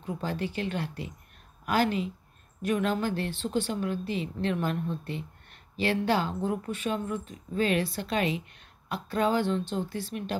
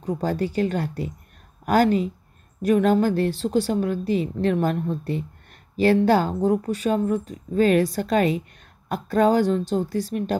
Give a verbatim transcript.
कृपा देखील राहते आणि जीवनामध्ये सुखसमृद्धी निर्माण होते. यंदा गुरुपुष्यामृत वेळ सकाळी अकरा वाजून चौतीस मिनिटा